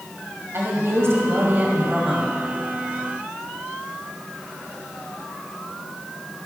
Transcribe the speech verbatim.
Adeus Gloria in Roma.